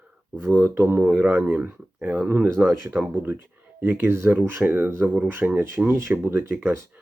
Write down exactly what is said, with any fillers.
в тому Ірані. Ну, не знаю, чи там будуть якісь заворушення чи ні, чи буде якась